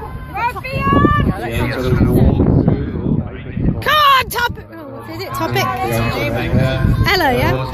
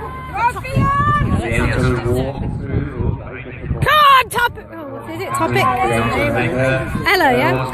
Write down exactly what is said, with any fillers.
Come on, topic. Oh, what is it? Topic. Ella, yeah.